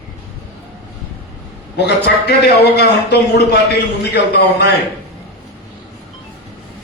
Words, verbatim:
ఒక చక్కటి అవగాహనతో మూడు పార్టీలు ముందుకెళ్తా ఉన్నాయి.